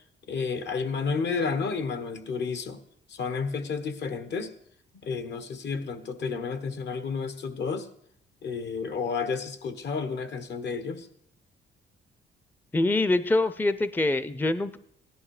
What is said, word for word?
Eh, hay Manuel Medrano y Manuel Turizo. Son en fechas diferentes. Eh, no sé si de pronto te llame la atención alguno de estos dos eh, o hayas escuchado alguna canción de ellos. Sí, de hecho, fíjate que yo en un